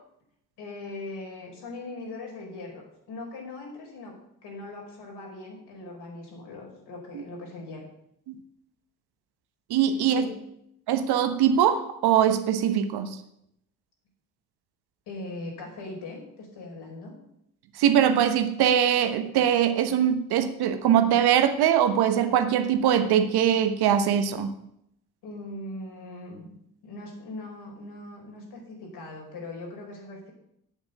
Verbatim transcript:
eh, son inhibidores del hierro. No que no entre, sino que no lo absorba bien el organismo, los- lo que, lo que es el hierro. ¿Y, y es, es todo tipo o específicos? Eh, café y té, te estoy hablando. Sí, pero puede decir té, té es un es como té verde o puede ser cualquier tipo de té que, que hace eso. Mm, no, es- no, no, no especificado, pero yo creo que se refiere